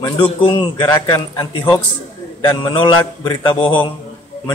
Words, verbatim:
mendukung gerakan anti-hoax dan menolak berita bohong